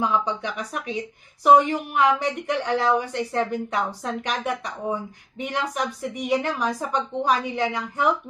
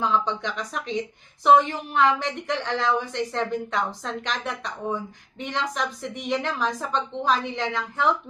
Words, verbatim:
mga pagkakasakit. So, yung uh, medical allowance ay seven thousand kada taon. Bilang subsidy yan naman sa pagkuha nila ng health